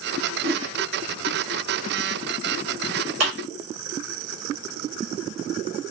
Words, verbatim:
(no speech)